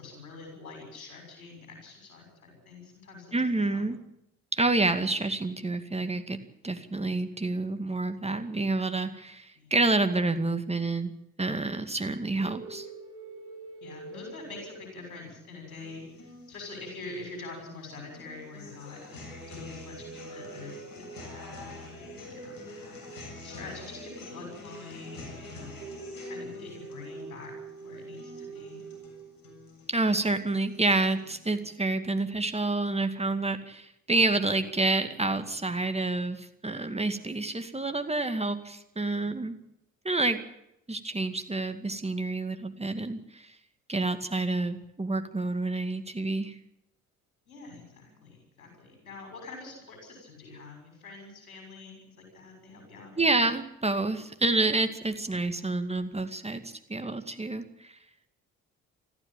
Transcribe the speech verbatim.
some really light stretching exercise type things. Sometimes those can help. Mhm. Oh yeah, the stretching too. I feel like I could definitely do more of that. Being able to get a little bit of movement in uh, certainly helps. Yeah, movement makes a big difference in a day, especially if your if your job is more sedentary where you're not doing as much movement, then it's it's good to get out and stretch. Just get the blood flowing, you know, kind of get your brain back where it needs to be. Oh, certainly. Yeah, it's it's very beneficial, and I found that being able to like get outside of uh, my space just a little bit helps. Um, kind of like just change the the scenery a little bit and get outside of work mode when I need to be. Yeah, exactly, exactly. Now, what kind of a support system do you have? You have friends, family, things like that? They help you out? Yeah, both, and it- it's it's nice on uh, both sides to be able to